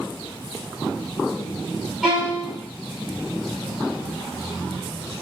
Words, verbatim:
(no speech)